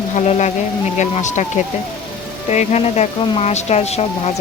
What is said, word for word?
ভালো লাগে মৃগেল মাছটা খেতে। তো এখানে দেখো মাছটা সব ভাজা